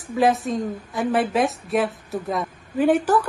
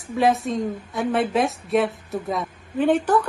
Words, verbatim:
blessing and my best gift to God. When I talk